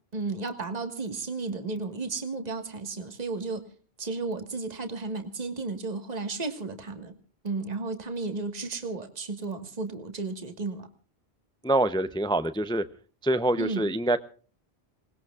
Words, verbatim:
嗯，要达到自己心里的那种预期目标才行。所以我就其实我自己态度还蛮坚定的，就后来说服了他们，嗯，然后他们也就支持我去做复读这个决定了。那我觉得挺好的，就是最后就是嗯。应该